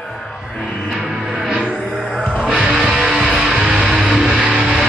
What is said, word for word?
(no speech)